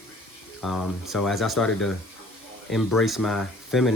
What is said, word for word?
Um, so as I started to embrace my feminine